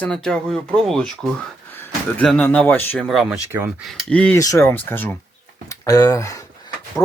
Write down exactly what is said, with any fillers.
Я натягую проволочку для наващуємо рамочки. І що я вам скажу? Е,